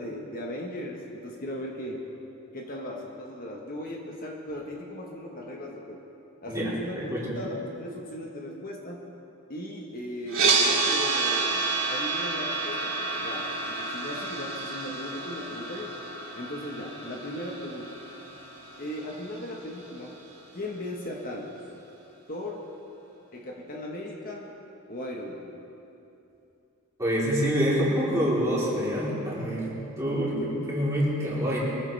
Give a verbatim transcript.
de, de Avengers, entonces quiero ver qué, qué tal vas. Entonces, verás, yo voy a empezar, pero te indico más o menos las reglas del juego. Hacemos Ya, una te escucho. pregunta, damos tres opciones de respuesta y eh, el que adivine la respuesta, pues ya, si no así, vamos haciendo alguna lectura, comentario. Entonces, ya, la primera pregunta. Eh, al final de la película, ¿quién vence a Thanos? ¿Thor, el Capitán América o Iron Man? Oye, ese sí me deja un poco dudoso, ya. A ver, tú, tengo muy cabrón.